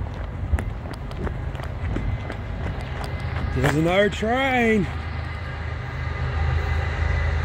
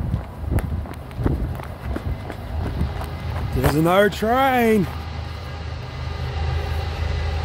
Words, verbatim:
There's another train.